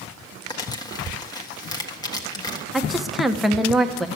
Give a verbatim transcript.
I've just come from the Northwood.